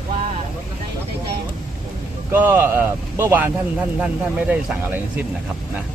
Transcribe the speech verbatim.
ว่าได้ได้แจ้งก็เมื่อวานท่านท่านท่านท่านไม่ได้สั่งอะไรทั้งสิ้นนะครับนะ